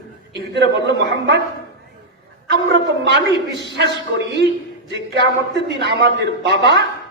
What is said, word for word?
ইহুদিরা বলল, মুহাম্মদ, আমরা তো মানি, বিশ্বাস করি যে কিয়ামতের দিন আমাদের বাবা